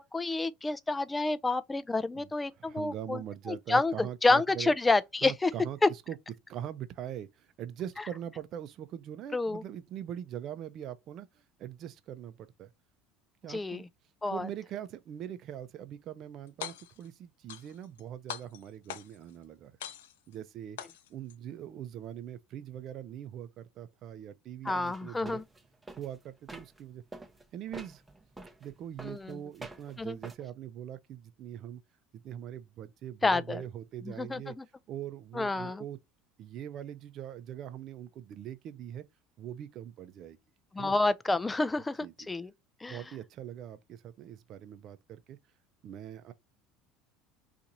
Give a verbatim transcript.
कोई एक गेस्ट आ जाए, बाप रे! घर में तो एक ना वो हंगामा बोलते मच हैं ना, एक जाता है, जंग कहाँ क्या जंग करे, छिड़ जाती हाँ, है। कहाँ किसको किस कहाँ बिठाए, एडजस्ट करना पड़ता है उस वक़्त जो ना ट्रू। मतलब इतनी बड़ी जगह में भी आपको ना एडजस्ट करना पड़ता है। कि आपको जी, और मेरे बहुत। ख़्याल से मेरे ख़्याल से अभी का मैं मानता हूँ कि थोड़ी-सी चीज़ें ना बहुत ज़्यादा हमारे घरों में आना लगा है। जैसे उन ज उस ज़माने में फ्रिज वग़ैरह नहीं हुआ करता था या टीवी हम हाँ। इतने बहुत हुआ करते थे उसकी वज़ह एनीवेज़ देखो ये तो हुँ। इतना ज जैसे आपने बोला कि जितनी हम जितने हमारे बच्चे बड़े-बड़े चादर। होते जाएँगे और वो हाँ, उनको ये वाली जो ज जगह हमने उनको द लेके दी है, वो भी कम पड़ जाएगी, है ना? बहुत कम। जी, जी। जी। बहुत ही अच्छा लगा आपके साथ ना इस बारे में बात करके। मैं